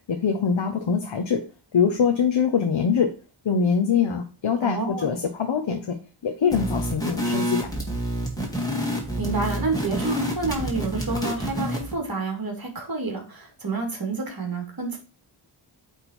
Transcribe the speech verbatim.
也可以混搭不同的材质，比如说针织或者棉质，用棉巾啊、腰带或者斜挎包点缀，也可以让造型更有设计感。明白了，那别这么复杂的，有的时候呢害怕太复杂呀，或者太刻意了，怎么让层次感呢更